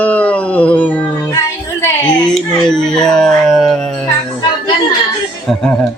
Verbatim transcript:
Oh! Email yan!